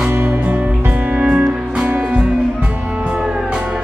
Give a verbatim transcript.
(no speech)